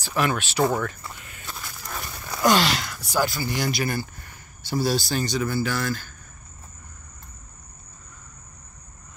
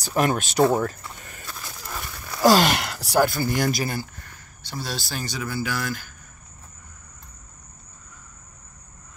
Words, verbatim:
It's unrestored. Uh, aside from the engine and some of those things that have been done.